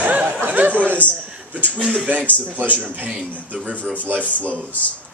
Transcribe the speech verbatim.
And the quote is, "Between the banks of pleasure and pain, the river of life flows.